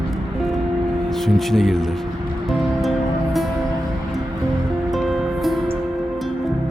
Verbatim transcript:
Suyun içine girdiler.